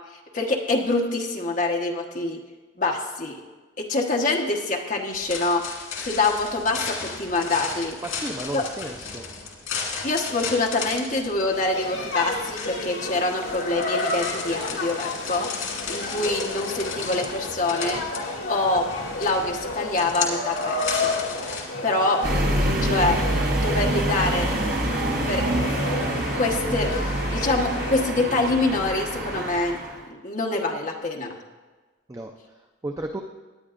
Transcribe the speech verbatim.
Perché è bruttissimo dare dei voti bassi e certa gente si accanisce, no? Se dà un voto basso continua a darli. Ma sì, ma non ha senso. Io sfortunatamente dovevo dare dei voti bassi perché c'erano problemi evidenti di audio, ecco, in cui non sentivo le persone o l'audio si tagliava a metà pezzo. Però, cioè, dovrei dare per queste, diciamo, questi dettagli minori, secondo me non ne vale la pena. No, oltretutto